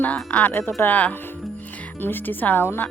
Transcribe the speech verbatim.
না আর এতটা মিষ্টি ছাড়াও না,